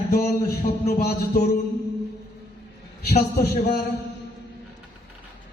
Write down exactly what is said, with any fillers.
একদল স্বপ্নবাজ তরুণ স্বাস্থ্যসেবার